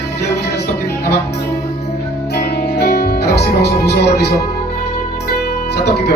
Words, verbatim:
Diyan mo siya stop yun, ama. Anak si Bang sa buso or liso. Sa to,